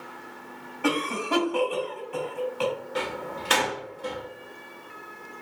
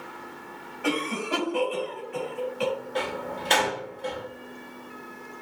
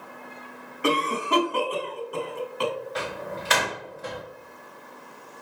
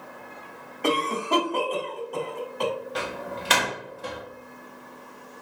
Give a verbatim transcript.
(no speech)